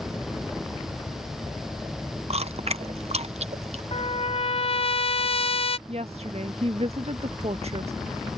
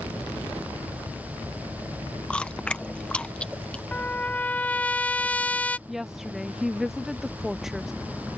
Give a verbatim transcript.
Yesterday, he visited the fortress